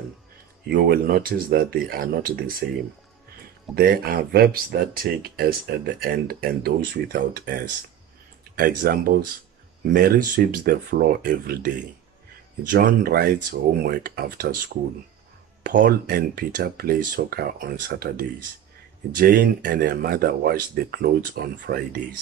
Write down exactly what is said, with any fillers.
you will notice that they are not the same. There are verbs that take S at the end and those without S. Examples: Mary sweeps the floor every day. John writes homework after school. Paul and Peter play soccer on Saturdays. Jane and her mother wash the clothes on Fridays.